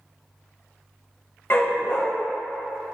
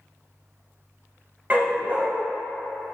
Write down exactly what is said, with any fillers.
(no speech)